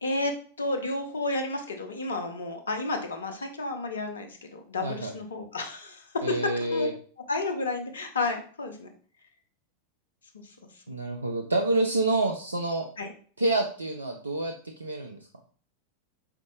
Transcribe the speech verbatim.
えっと、両方やりますけど、今はもう、あ、今ってか、ま、最近はあんまりやらないですけど、ダブルはいはい。スの方がもう、ええ。硬いのぐらいで、はい、そうですね。そうそうそう。なるほど。ダブルスのそのはい。ペアっていうのはどうやって決めるんですか？